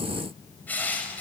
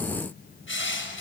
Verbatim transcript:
(no speech)